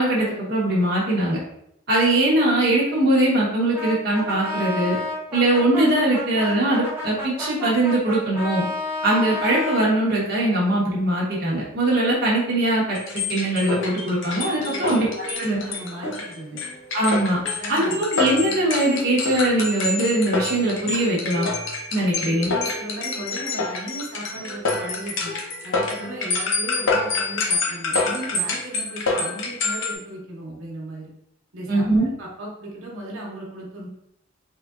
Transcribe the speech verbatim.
காலகட்டத்துக்கு அப்புறம் அப்படி மாத்தினாங்க. அது ஏன்னா, எடுக்கும்போதே மத்தவங்களுக்கு இருக்கான்னு பார்க்குறது. இல்ல ஒன்று தான் இருக்கு. அதனால அத பிச்சு பகிர்ந்து குடுக்கணும். அந்த பழக்கம் வரணுன்றதுக்காக எங்க அம்மா அப்படி மாத்திட்டாங்க. முதல்லலாம் தனித்தனியா தட்டு, கிண்ணங்கள்ல போட்டு குடுப்பாங்க. அதுக்கப்புறம் அப்படி பகிர்ந்து பழக்கத்துக்கு மாத்திக்கிட்டீங்க. ஆமா. அதுபோல எந்தெந்த வயதுக்கு ஏற்ற நீங்க வந்து இந்த விஷயங்கள புரிய வைக்கலாம் நெனைக்கிறீங்க? பார்த்தீங்கன்னா, இப்ப வந்து நம்ம தனியா சாப்பிடுறதுக்கு பழகிட்டோம். அதுக்கப்புறம் எல்லார் கூடயும் ஒண்ணா உட்காந்து சாப்பிடணும். அதுவும் யாருக்கு என்ன பிடிக்குதோ அவங்களுக்கு முன்னாடி எடுத்து வைக்கணும் அப்படிங்கிற மாதிரி. இந்த ம்ஹ்ம். சாப்பாடு இப்ப அப்பாவுக்கு பிடிக்குன்னா முதல்ல அவங்களுக்கு குடுத்துரணும்.